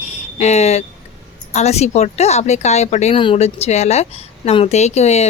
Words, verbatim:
அலசி போட்டு அப்படியே காயப்படின்னு முடிச்ச வேலை. நம்ம தேய்க்க